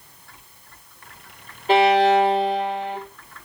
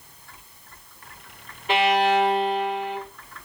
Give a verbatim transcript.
(no speech)